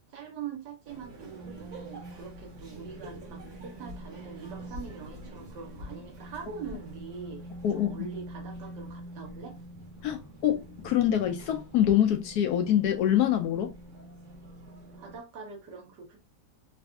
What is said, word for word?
짧으면 짧지만 또 그렇게 또 우리가 막 맨날 다니는 이박 삼일 여행처럼 그런 거 아니니까 하루는 우리 오, 좀 오. 멀리 바닷가로 갔다 올래? 어? 그런 데가 있어? 그럼 너무 좋지. 어딘데? 얼마나 멀어? 바닷가를 그럼 그